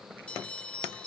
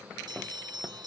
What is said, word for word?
(no speech)